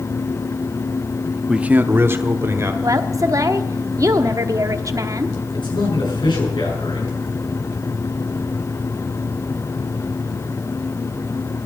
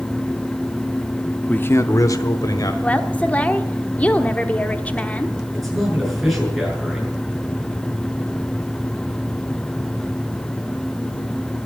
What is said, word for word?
We can't risk opening up. Well, said Larry, you'll never be a rich man. It's not an official gathering.